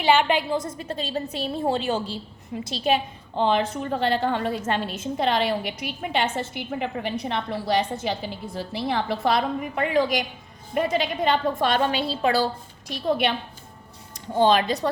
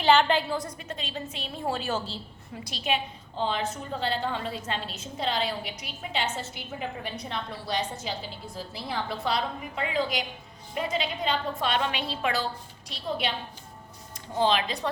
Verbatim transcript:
Lab diagnosis भी तकरीबन same ही हो रही होगी, ठीक है, और स्टूल वगैरह का हम लोग एग्जामिनेशन करा रहे होंगे। ट्रीटमेंट ऐसा ट्रीटमेंट और प्रिवेंशन आप लोगों को ऐसा याद करने की ज़रूरत नहीं है, आप लोग फार्मा में भी पढ़ लोगे, बेहतर है कि फिर आप लोग फार्मा में ही पढ़ो, ठीक हो गया। और दिस